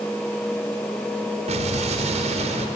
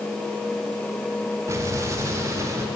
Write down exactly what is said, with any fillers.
(no speech)